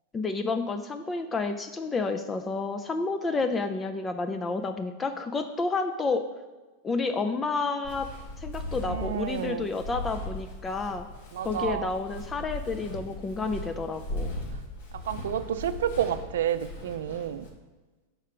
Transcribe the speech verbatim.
근데 이번 건 산부인과에 치중되어 있어서 산모들에 대한 이야기가 많이 나오다 보니까 그것 또한 또 우리 엄마 생각도 나고 우리들도 음, 여자다 보니까 거기에 맞아. 나오는 사례들이 너무 공감이 되더라고. 약간 그것도 슬플 것 같아, 느낌이.